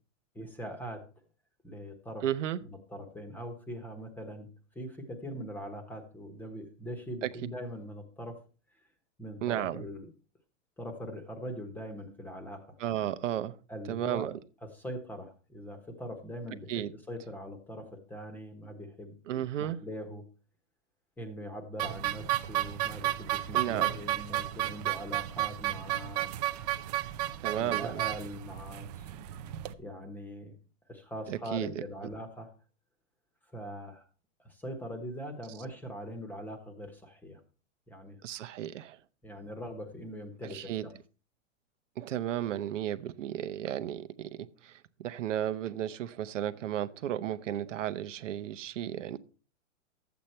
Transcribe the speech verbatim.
إساءات لطرف اهم، من الطرفين أو فيها مثلًا في في كثير من العلاقات وده بي ده شيء بيكون أكيد، دايمًا من الطرف من طرف نعم، ال طرف الر الرجل دايمًا في العلاقة، آه، آه، اللي تمامًا، هو السيطرة، إذا في طرف دايمًا بيحب أكيد، يسيطر على الطرف التاني، ما بيحب يسمح اهم، له إنه يعبّر عن نفسه، ما بيحب يسمح له نعم، إنه يكون عنده علاقات مع تمامًا، الأهل، مع يعني أشخاص أكيد، خارج أكيد، العلاقة، فالسيطرة دي ذاتها مؤشر على إنه العلاقة غير صحية، يعني صحيح، يعني الرغبة في إنه يمتلك أكيد. الشخص. تمامًا مية بالمية يعني نحن بدنا نشوف مثلًا كمان طرق ممكن نتعالج هي الشي يعني.